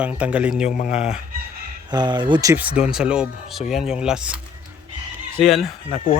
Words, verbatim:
ang tanggalin yung mga uh, wood chips doon sa loob. So yan yung last. So yan, nakuha